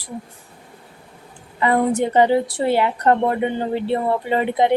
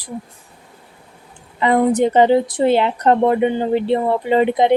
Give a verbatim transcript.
છું। આ હું જે કરું છું એ આખા બોર્ડરનો વિડીયો હું અપલોડ કરીશ।